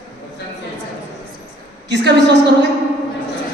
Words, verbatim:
किसका विश्वास करोगे?